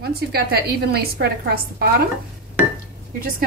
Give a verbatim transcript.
Once you've got that evenly spread across the bottom, you're just going